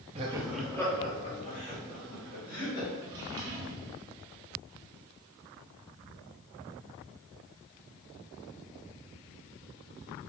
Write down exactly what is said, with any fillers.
(no speech)